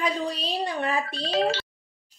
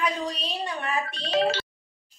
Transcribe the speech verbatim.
Haluin ng ating